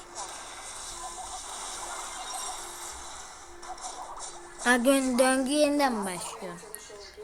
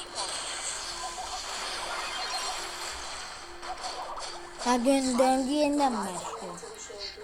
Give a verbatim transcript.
Ha, dön döngü yeniden mi başlıyor?